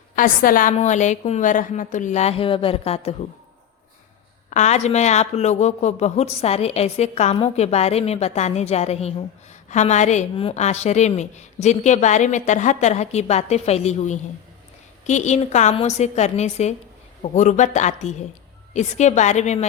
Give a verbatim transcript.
अस्सलामु अलैकुम वरहमतुल्लाहि वबरकातुहू। आज मैं आप लोगों को बहुत सारे ऐसे कामों के बारे में बताने जा रही हूँ हमारे मुआशरे में, जिनके बारे में तरह तरह की बातें फैली हुई हैं कि इन कामों से करने से गुर्बत आती है। इसके बारे में मैं